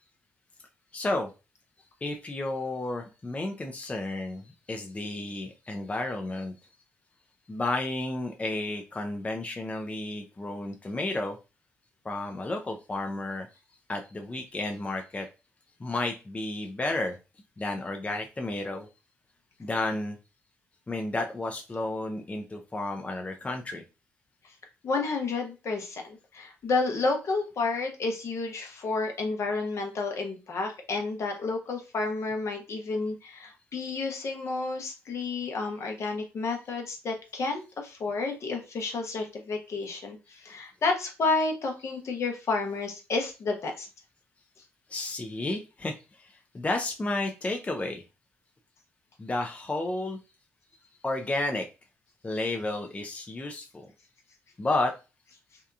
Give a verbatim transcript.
So, if your main concern is the environment, buying a conventionally grown tomato from a local farmer at the weekend market might be better than organic tomato than I mean that was flown into from another country. one hundred percent. The local part is huge for environmental impact, and that local farmer might even be using mostly um, organic methods that can't afford the official certification. That's why talking to your farmers is the best. See? That's my takeaway. The whole organic label is useful, but